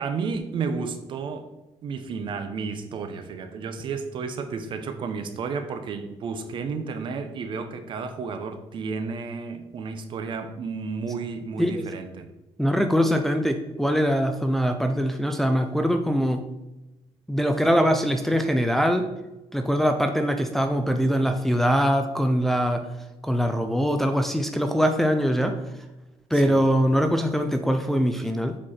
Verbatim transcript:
A mí me gustó mi final, mi historia, fíjate. Yo sí estoy satisfecho con mi historia porque busqué en internet y veo que cada jugador tiene una historia muy, muy Sí, diferente. no recuerdo exactamente cuál era la zona, la parte del final. O sea, me acuerdo como de lo que era la base, la historia general. Recuerdo la parte en la que estaba como perdido en la ciudad con la, con la robot, algo así. Es que lo jugué hace años ya, pero no recuerdo exactamente cuál fue mi final.